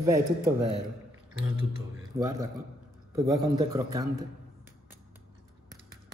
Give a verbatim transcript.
Beh, è tutto vero. Non è tutto vero. Guarda qua. Poi guarda quanto è croccante.